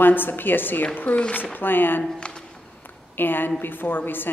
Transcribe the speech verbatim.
Once the P S C approves the plan and before we send